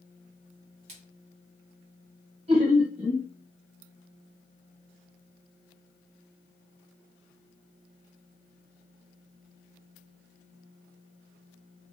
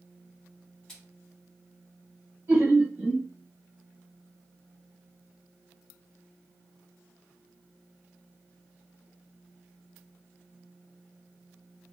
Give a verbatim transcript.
(no speech)